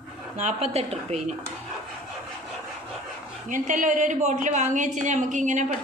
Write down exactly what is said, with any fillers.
നാൽപ്പത്തെട്ട് റുപ്യന്. ഇങ്ങനത്തെ എല്ലാം ഓരോരു ബോട്ടിൽ വാങ്ങി വെച്ച് കഴിഞ്ഞാൽ നമുക്കിങ്ങനെ